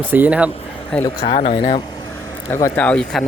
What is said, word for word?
สีนะครับให้ลูกค้าหน่อยนะครับแล้วก็จะเอาอีกคัน